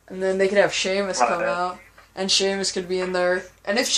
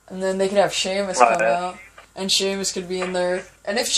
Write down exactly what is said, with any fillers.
And then they could have Sheamus come out, and Sheamus could be in there. And if